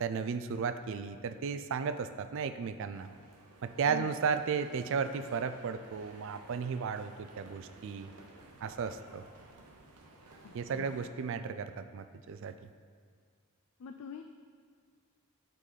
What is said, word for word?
त्या नवीन सुरुवात केली, तर ते सांगत असतात ना एकमेकांना. मग त्याचनुसार ते त्याच्यावरती फरक पडतो. मग आपणही वाढवतो त्या गोष्टी, असं असतं. हे सगळ्या गोष्टी मॅटर करतात मग त्याच्यासाठी. मग तुम्ही?